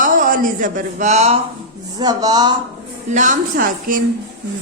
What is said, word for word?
वाव वाली ज़बर वा, ज़वा, लाम साकिन।